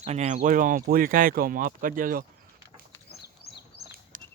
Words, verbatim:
અને બોલવામાં ભૂલ થાય તો માફ કરી દેજો.